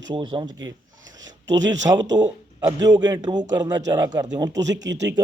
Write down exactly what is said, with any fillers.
ਸੋਚ ਸਮਝ ਕੇ ਤੁਸੀਂ ਸਭ ਤੋਂ ਅੱਗੇ ਹੋ ਕੇ ਇੰਟਰਵਿਊ ਕਰਨ ਦਾ ਚਾਰਾ ਕਰਦੇ ਹੋ। ਹੁਣ ਤੁਸੀਂ ਕੀਤੀ